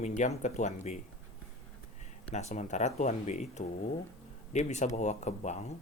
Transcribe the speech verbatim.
minjam ke tuan B. Nah, sementara tuan B itu dia bisa bawa ke bank